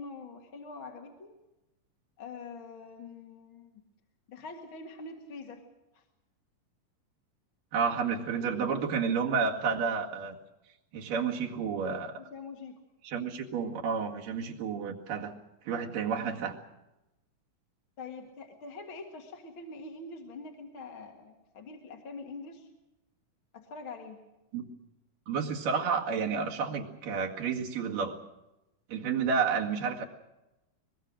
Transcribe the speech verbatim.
حلوة وعجبتني. آم، دخلت فيلم حملة فريزر. اه، حملة فريزر ده برضو كان اللي هم بتاع ده، آه، هشام وشيكو. آه، هشام وشيكو. هشام وشيكو اه هشام وشيكو بتاع ده، في واحد تاني واحمد فهمي. طيب ت- تحب ايه ترشح لي فيلم ايه انجلش بانك انت خبير في الافلام الانجليش اتفرج عليه؟ بص الصراحة يعني ارشح لك كريزي ستيوبid لاف. الفيلم ده أنا مش عارف،